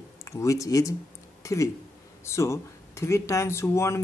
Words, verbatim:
which is three. So three times one